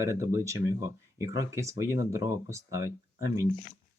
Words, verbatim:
перед обличчям його, і кроки свої на дорогу поставить. Амінь.